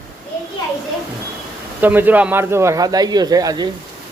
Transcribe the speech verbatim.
તો મિત્રો અમારે તો વરસાદ આવી ગયો છે આજે